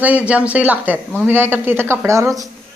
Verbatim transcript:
जामसही लागतात. मग मी काय करते, इथं कपड्यावरच